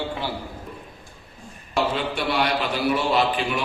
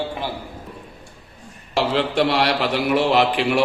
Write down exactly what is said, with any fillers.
വ്യക്തമായ പദങ്ങളോ വാക്യങ്ങളോ